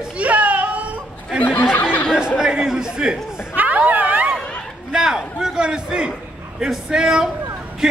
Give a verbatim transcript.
Yo! And the distinguished ladies assist. Now, we're gonna see if Sam